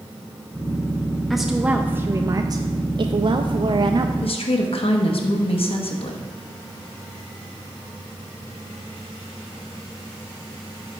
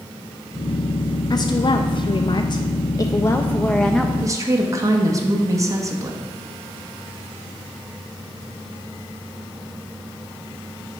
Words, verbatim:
As to wealth, he remarked, if wealth were an up... This trait of kindness moved me sensibly.